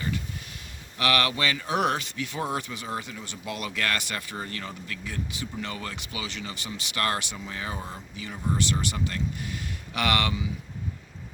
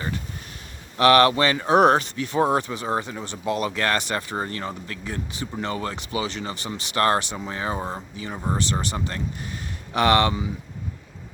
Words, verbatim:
Uh, when Earth, before Earth was Earth, and it was a ball of gas after, you know, the big good supernova explosion of some star somewhere, or the universe or something, um,